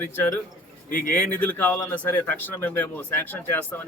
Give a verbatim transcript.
ఇచ్చారు. మీకు ఏ నిధులు కావాలన్నా సరే తక్షణమే మేము శాంక్షన్ చేస్తామని